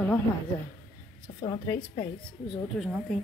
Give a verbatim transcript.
normais, ó. Só foram três pés, os outros não tem